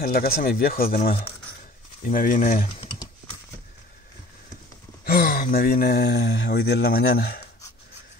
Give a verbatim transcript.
en la casa de mis viejos de nuevo. Y me vine... Oh, me vine hoy día en la mañana.